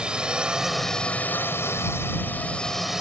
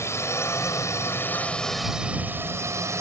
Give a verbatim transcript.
(no speech)